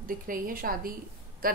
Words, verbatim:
दिख रही है शादी